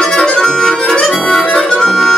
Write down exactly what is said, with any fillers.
(no speech)